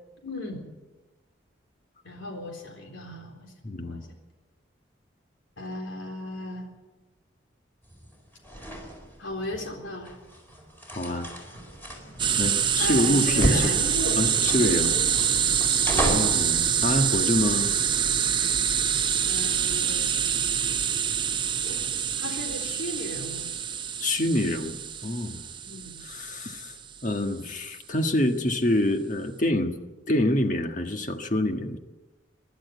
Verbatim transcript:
嗯，然后我想一个啊，我想一个，我嗯，想一个，呃，好，我也想到了。好啊，那是个物品是啊，是个人。哦，他还活着吗？呃，他是一个虚拟人物。虚拟人物。哦，嗯，嗯，他是就是呃电影电影里面还是小说里面的？